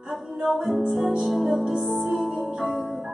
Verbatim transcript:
I've no intention of deceiving you.